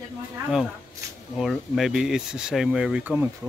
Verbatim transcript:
Oh, or maybe it's the same where we're coming from.